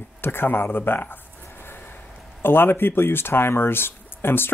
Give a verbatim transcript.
to come out of the bath. A lot of people use timers, and